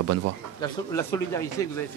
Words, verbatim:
bonne voie. La, la solidarité que vous avez fait